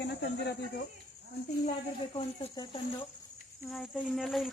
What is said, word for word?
ಏನೋ ತಂದಿರೋದು ಇದು ಒಂದು ತಿಂಗಳಾಗಿರಬೇಕು ಅನ್ಸುತ್ತೆ ತಂದು ಆಯಿತು. ಇನ್ನೆಲ್ಲ